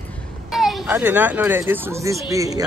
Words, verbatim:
I did not know that this was this big, y'all.